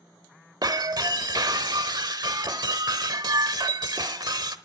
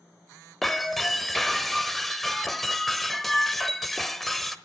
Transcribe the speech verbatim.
(no speech)